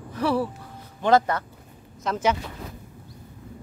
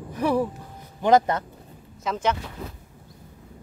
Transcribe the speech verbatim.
もらった？シャムちゃん。